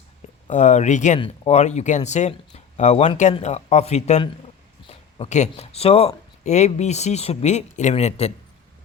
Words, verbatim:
uh, regain, or you can say uh, one can uh, of return. Okay, so A, B, C should be eliminated.